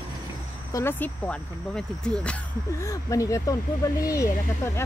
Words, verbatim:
ต้นละสิบปอนด์ผมบ่แม่นถึกๆวันนี้ก็ต้นกูดเบอร์รี่แล้วก็ต้นแอ